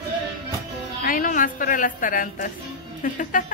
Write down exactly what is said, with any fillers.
Ay, nomás para las tarantas.